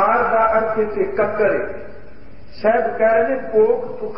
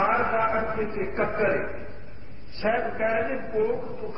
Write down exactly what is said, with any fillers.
Car का अर्थ इसे cut करे। शायद कह रहे ने पोख